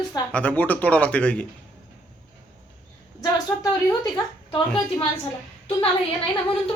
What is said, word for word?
आता बोट तोडावं लागते काही की जेव्हा स्वतःवर होती का तेव्हा कळती माणसाला. तुम्हाला हे नाही ना म्हणून